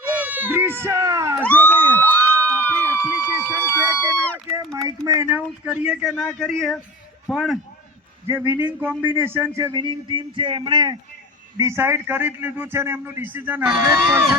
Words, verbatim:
દિશા જો ભાઈ આપણી એપ્લિકેશન છે કે ના કે માઇકમાં એનાઉન્સ કરીએ કે ના કરીએ પણ જે વિનિંગ કોમ્બિનેશન છે વિનિંગ ટીમ છે એમણે ડિસાઈડ કરી જ લીધું છે અને એમનું ડિસિઝન હંડ્રેડ પર્સન્ટ